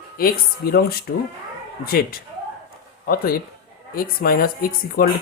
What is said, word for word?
X belongs to Z. অতএব x minus x equal